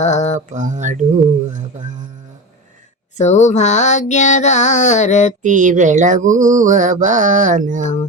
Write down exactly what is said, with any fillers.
ಕಾಪಾಡುವವ. ಸೌಭಾಗ್ಯದ ಆರತಿ ಬೆಳಗುವ ಬಾನ